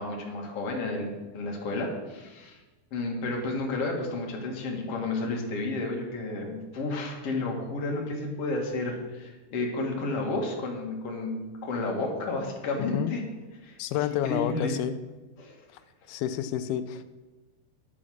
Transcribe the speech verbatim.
mucho más joven en, en la escuela. Mm, Pero pues nunca le había puesto mucha atención y cuando me salió este video yo quedé, uff, qué locura lo que se puede hacer eh, con, con la voz, con, con, con la boca Ujú. básicamente. Solamente con la boca, Increíble. sí. Sí, sí, sí, sí.